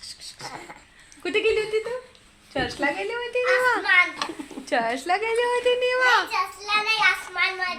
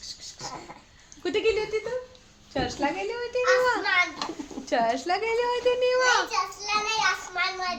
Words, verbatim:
कुठे गेली होती तू? चर्चला गेली होती निवा? चर्चला गेली होती निवा?